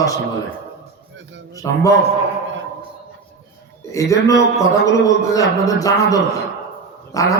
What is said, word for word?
আসলে সম্ভব? এই জন্য কথাগুলো বলতে যে আপনাদের জানা দরকার।